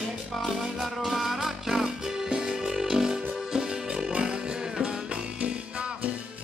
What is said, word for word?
(no speech)